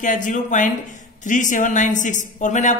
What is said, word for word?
क्या zero point three seven nine six और मैंने